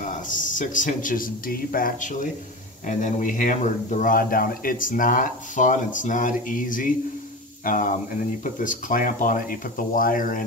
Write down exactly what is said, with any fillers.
uh, six inches deep actually, and then we hammered the rod down. It's not fun, it's not easy, um, and then you put this clamp on it, you put the wire in.